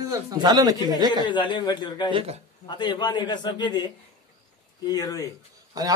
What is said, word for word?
झालं ना क्लिअर झाले म्हटल्यावर काय आता हे पाणी का सफेद आहे की हिरवे